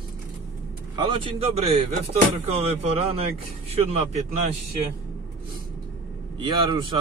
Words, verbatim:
Halo, dzień dobry, we wtorkowy poranek, siódma piętnaście. Ja ruszam.